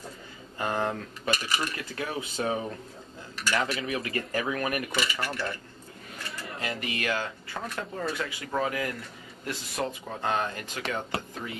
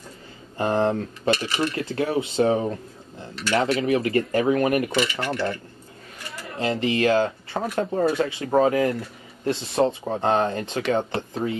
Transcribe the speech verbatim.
Um, but the crew get to go, so uh, now they're going to be able to get everyone into close combat. And the uh, Tron Templar was actually brought in this assault squad uh, and took out the three